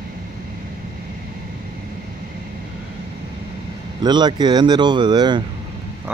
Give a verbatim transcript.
Look like it ended over there.